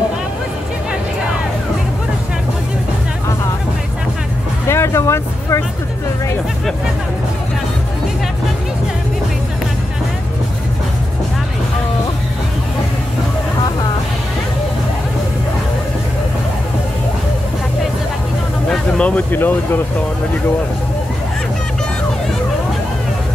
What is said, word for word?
Uh-huh. They are the ones first to, to race. Oh. Uh-huh. That's the moment you know it's gonna start when you go up.